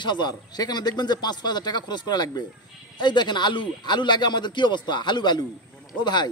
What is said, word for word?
হাজার, সেখানে দেখবেন যে পাঁচ ছয় হাজার টাকা খরচ করা লাগবে। এই দেখেন আলু আলু লাগে আমাদের কি অবস্থা, আলু আলু ও ভাই